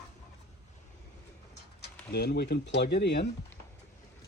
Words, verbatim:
Then we can plug it in.